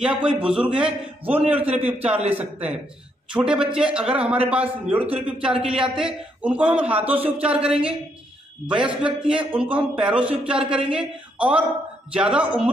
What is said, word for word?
या कोई बुजुर्ग है वो न्यूरोथेरेपी उपचार ले सकते हैं। छोटे बच्चे अगर हमारे पास न्यूरोथेरेपी उपचार के लिए आते हैं उनको हम हाथों से उपचार करेंगे, वयस्क व्यक्ति हैं उनको हम पैरों से उपचार करेंगे, और ज्यादा उम्र